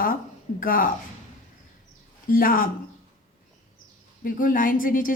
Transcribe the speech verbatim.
गा लाम, बिल्कुल लाइन से नीचे